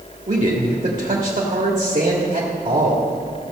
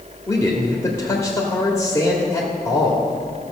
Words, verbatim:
We didn't even touch the hard sand at all.